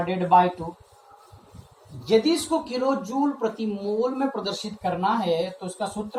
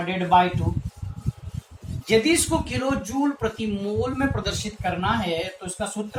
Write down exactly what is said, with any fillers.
Divided by two. यदि इसको kilo joule प्रति मोल में प्रदर्शित करना है तो इसका सूत्र